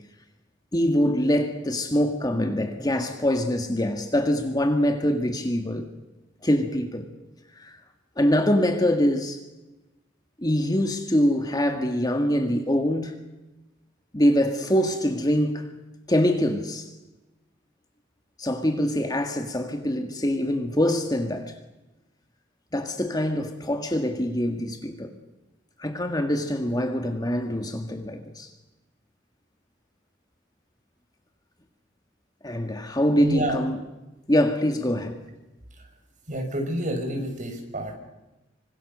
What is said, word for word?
He would let the smoke come in, that gas, poisonous gas. That is one method which he will kill people. Another method is he used to have the young and the old, they were forced to drink chemicals. Some people say acid, some people say even worse than that. That's the kind of torture that he gave these people. I can't understand why would a man do something like this. And how did he Yeah, come? Yeah, please go ahead. yeah, I totally agree with this part.